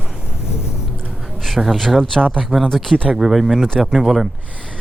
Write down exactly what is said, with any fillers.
সকাল সকাল চা থাকবে না তো কি থাকবে ভাই মেনুতে আপনি বলেন।